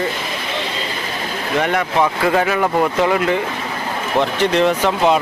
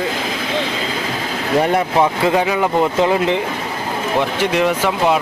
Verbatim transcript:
നല്ല പക്കുകാനുള്ള പോത്തുകളുണ്ട്. കുറച്ച് ദിവസം പാട